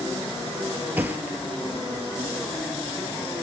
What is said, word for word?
(no speech)